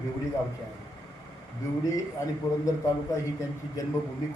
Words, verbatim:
बिवडी गावचे आहे. बिवडी आणि पुरंदर तालुका ही त्यांची जन्मभूमी